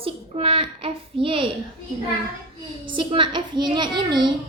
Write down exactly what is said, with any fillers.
sigma F Y. Sigma F Y-nya ini